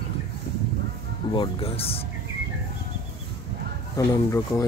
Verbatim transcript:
বট গাছ, নানান রকমের